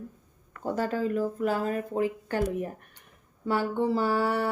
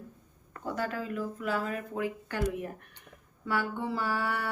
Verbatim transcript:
কথাটা হইল ফুলাহানের পরীক্ষা লইয়া। মাগো মা